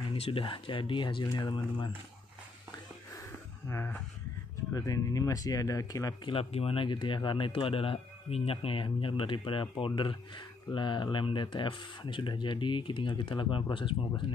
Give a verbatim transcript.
Nah, ini sudah jadi hasilnya teman-teman. Nah seperti ini, ini masih ada kilap-kilap gimana gitu ya, karena itu adalah minyaknya ya, minyak daripada powder lem D T F. Ini sudah jadi, tinggal kita lakukan proses pengoperasian.